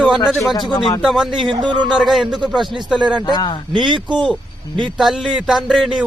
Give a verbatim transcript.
అన్నది మంచిగా ఉంది. ఇంతమంది హిందువులు ఉన్నారుగా, ఎందుకు ప్రశ్నిస్తలేరంటే నీకు నీ తల్లి తండ్రి నీ